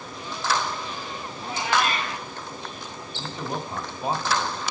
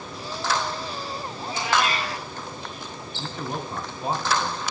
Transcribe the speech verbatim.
Mister Wilcox, Boston.